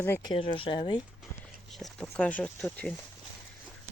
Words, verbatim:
Великий рожевий. Зараз покажу, тут він